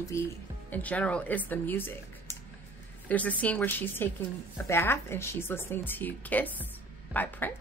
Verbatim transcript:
movie in general is the music. There's a scene where she's taking a bath and she's listening to Kiss by Prince.